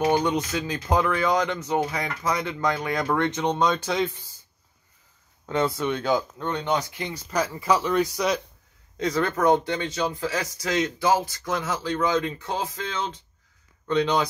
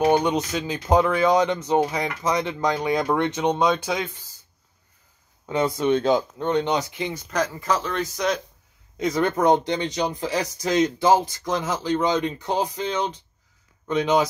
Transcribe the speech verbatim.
More Little Sydney pottery items, all hand painted, mainly Aboriginal motifs. What else have we got? A really nice King's pattern cutlery set. Here's a ripper old demijohn for S T Dolt, Glen Huntly Road in Caulfield. Really nice